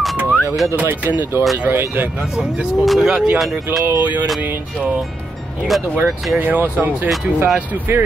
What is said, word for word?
Oh, yeah, we got the lights in the doors, right? right? Like, that's some disco. We got the underglow, you know what I mean? So you got the works here, you know. Some ooh, say too ooh. fast, too furious.